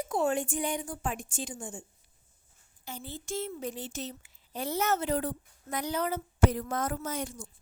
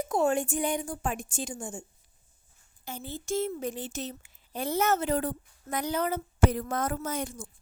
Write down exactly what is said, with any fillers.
ഏത് കോളേജിലായിരുന്നു പഠിച്ചിരുന്നത്? അനീറ്റയും ബെനീറ്റയും എല്ലാവരോടും നല്ലോണം പെരുമാറുമായിരുന്നു.